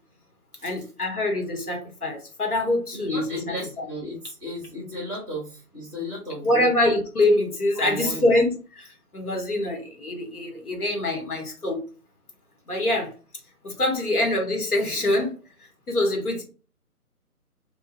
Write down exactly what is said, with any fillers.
And I heard it's a sacrifice. Fatherhood too It's is not a a sacrifice. blessing. It's it's it's a lot of it's a lot of work. Whatever you claim it is at And this money. point, because you know it, it, it ain't my, my scope. But yeah, we've come to the end of this section. This was a pretty